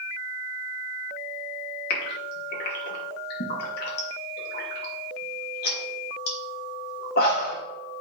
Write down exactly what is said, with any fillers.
(no speech)